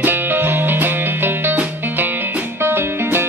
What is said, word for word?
(no speech)